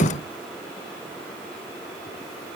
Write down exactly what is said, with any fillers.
(no speech)